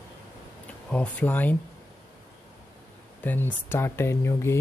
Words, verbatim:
offline, then start a new game.